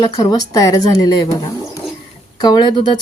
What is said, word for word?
खरवस तयार झालेलं आहे बघा. कवळ्या दुधाचा